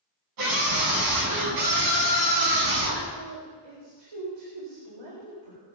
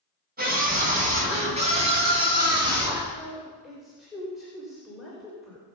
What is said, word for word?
Oh, it's too, too splendid for